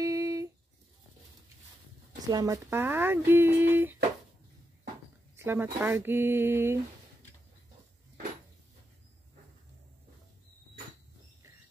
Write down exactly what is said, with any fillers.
Selamat pagi. Selamat pagi.